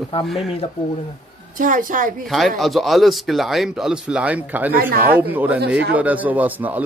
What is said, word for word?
Kein, also alles geleimt, alles verleimt, keine Schrauben oder Nägel oder sowas. Ne?